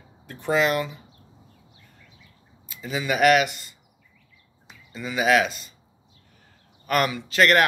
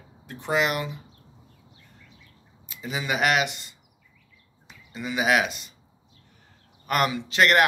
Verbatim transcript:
the crown, and then the ass, and then the ass. Um, check it out.